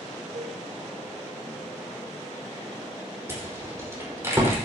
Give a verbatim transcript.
(no speech)